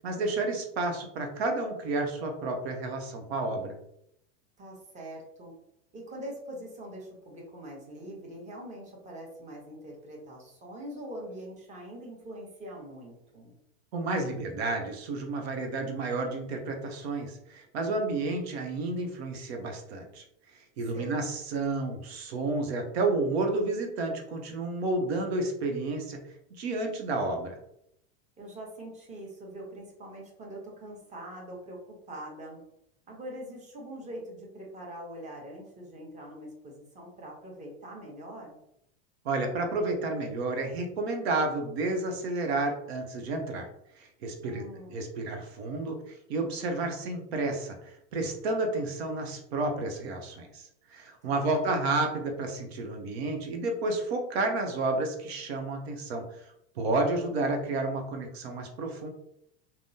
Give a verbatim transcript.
mas deixar espaço para cada um criar sua própria relação com a obra. Tá certo. E quando a exposição deixa o público mais livre, realmente aparecem mais interpretações ou o ambiente ainda influencia muito? Com mais liberdade, surge uma variedade maior de interpretações, mas o ambiente ainda influencia bastante. Sei. Iluminação, sons e até o humor do visitante continuam moldando a experiência diante da obra. Eu já senti isso, viu? Principalmente quando eu tô cansada ou preocupada. Agora, existe algum jeito de preparar o olhar antes de entrar numa exposição para aproveitar melhor? Olha, para aproveitar melhor, é recomendável desacelerar antes de entrar. Respire- Hum, respirar fundo e observar sem pressa, prestando atenção nas próprias reações. Uma tá volta bem. rápida para sentir o ambiente e depois focar nas obras que chamam a atenção pode ajudar a criar uma conexão mais profunda.